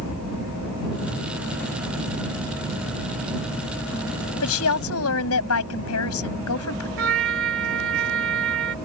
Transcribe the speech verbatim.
But she also learned that by comparison, Gopher